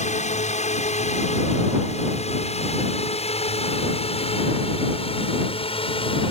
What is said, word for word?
(no speech)